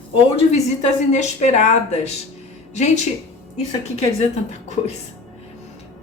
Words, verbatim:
ou de visitas inesperadas. Gente, isso aqui quer dizer tanta coisa.